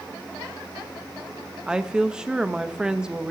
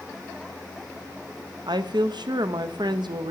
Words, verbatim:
I feel sure my friends will